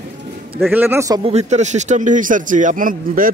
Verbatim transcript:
देखले ना सब भितर सिस्टम भी हो सारी आप